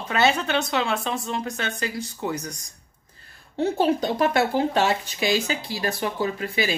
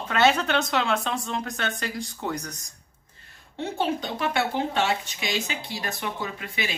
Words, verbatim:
Para essa transformação, vocês vão precisar das seguintes coisas. Um, o papel contact, que é esse aqui, da sua cor preferência.